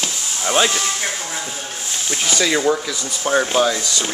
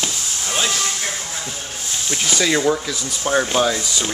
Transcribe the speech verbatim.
I like it. Would you say your work is inspired by surreal?